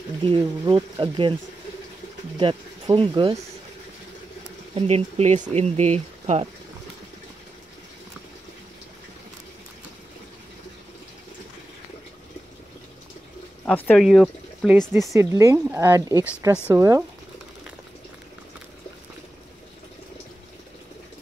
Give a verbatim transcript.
the root against that fungus and then place in the pot. After you place the seedling, add extra soil.